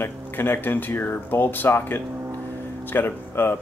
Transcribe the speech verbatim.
Connect into your bulb socket. It's got a, a